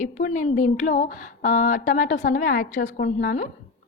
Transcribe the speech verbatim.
ఇప్పుడు నేను దీంట్లో టమాటోస్ అనేవి యాడ్ చేసుకుంటున్నాను.